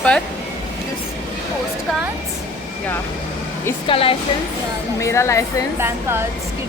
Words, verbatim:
पर post cards या इसका लाइसेंस, मेरा लाइसेंस, बैंक कार्ड्स की